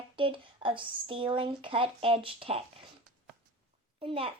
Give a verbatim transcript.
of stealing cut-edge tech. In that